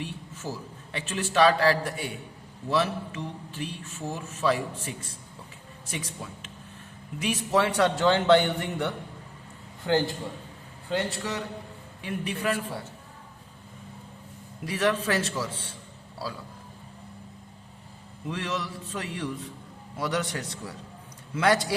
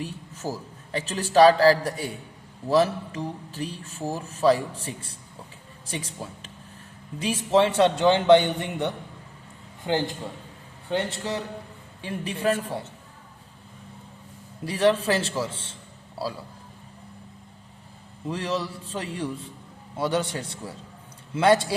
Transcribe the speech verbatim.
three, four. Actually start at the A. one, two, three, four, five, six. Okay, six point. These points are joined by using the French curve. French curve in different form. These are French curves. All of. We also use other set square. Match